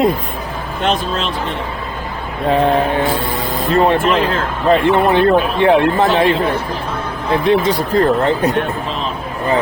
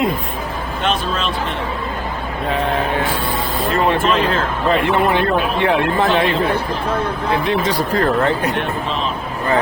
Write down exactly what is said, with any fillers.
Thousand rounds a minute. Yeah, you want to hear it. Right, you don't want to hear it. Yeah, you might not even hear it. And then disappear, right? Yeah,